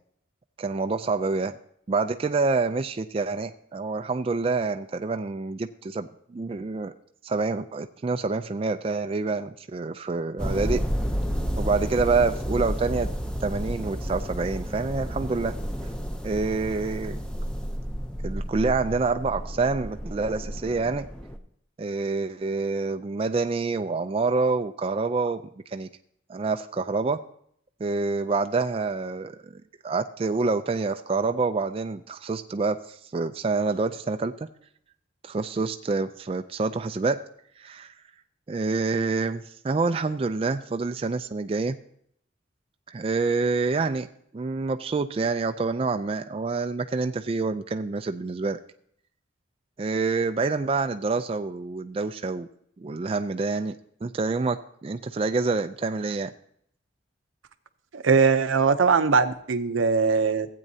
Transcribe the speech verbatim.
كان الموضوع صعب أوي يعني. بعد كده مشيت يعني، والحمد لله يعني تقريبا جبت سب... سبعين اتنين وسبعين في المية تقريبا في في إعدادي. وبعد كده بقى في أولى وتانية تمانين وتسعة وسبعين، فاهم يعني الحمد لله. إيه... الكلية عندنا أربع أقسام اللي هي الأساسية يعني. إيه... مدني وعمارة وكهرباء وميكانيكا. أنا في كهرباء. إيه... بعدها قعدت أولى وتانية في كهرباء، وبعدين تخصصت بقى في في سنة، أنا دلوقتي في سنة تالتة، تخصصت في اتصالات وحاسبات. إيه، أهو الحمد لله فاضل لي سنة السنة الجاية. إيه، يعني مبسوط يعني، يعتبر نوعا ما هو المكان اللي أنت فيه هو المكان المناسب بالنسبة لك. إيه، بعيدا بقى عن الدراسة والدوشة والهم ده، يعني أنت يومك أنت في الأجازة بتعمل إيه يعني؟ آه، هو طبعا بعد ال-